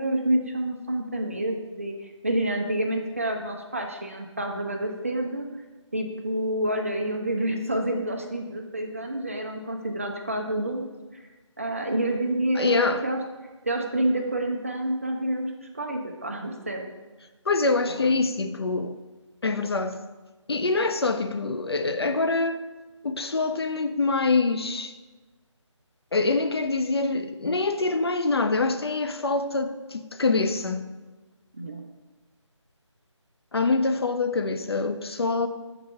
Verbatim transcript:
Os miúdos são são muito miúdos e imagina, antigamente se calhar os nossos pais saíam de casa bué da cedo, tipo, olha, iam viver sozinhos aos quinze, dezasseis anos, já eram considerados quase adultos, ah, e hoje em dia, Yeah. até aos, até aos trinta, quarenta anos, nós vivemos com os pais, pá, percebe? Pois eu acho que é isso, tipo, é verdade. E, e não é só, tipo, eh, agora o pessoal tem muito mais. eh, Eu nem quero dizer, nem é ter mais nada, eu acho que tem a falta tipo, de cabeça. Yeah. Há muita falta de cabeça. O pessoal